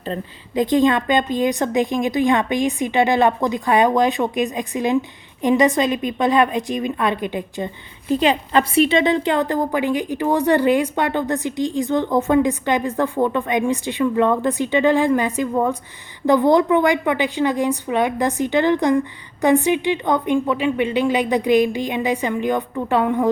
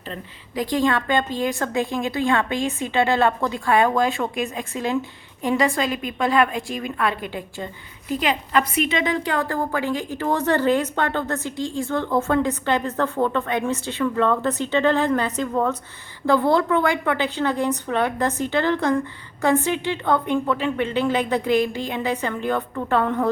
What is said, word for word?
Pattern. देखिए यहाँ पे आप ये सब देखेंगे तो यहाँ पे ये सीटाडेल आपको दिखाया हुआ है, showcase excellent Indus valley people have achieve in architecture. ठीक है, अब सीटाडेल क्या होता है वो पढ़ेंगे। It was the raise part of the city, is was often describe is the fort of administration block. The citadel has massive walls, the wall provide protection against flood. The citadel consisted of important buildings like the granary and the assembly of two town halls.